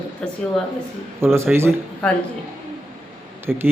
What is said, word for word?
ਦੱਸਿਓ ਆ ਗਏ ਸੀ। ਬੋਲੋ ਸਹੀ ਸੀ? ਹਾਂਜੀ। ਤੇ ਕੀ